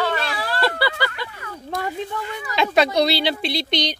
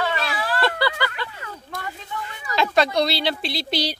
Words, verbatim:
At pag uwi ng Pilipinas,